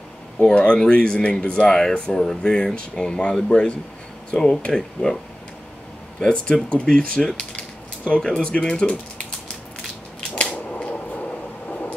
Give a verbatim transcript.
or unreasoning desire for revenge on Miley Brazy. So, okay, well, that's typical beef shit. So, okay, let's get into it.